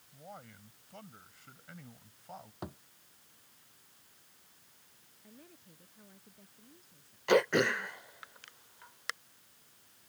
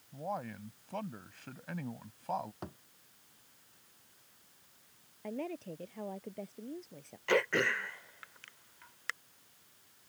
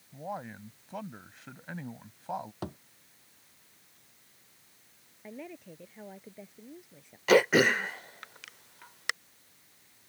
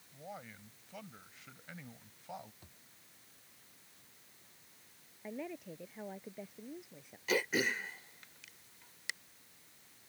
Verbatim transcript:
Why in thunder should anyone follow? I meditated how I could best amuse myself.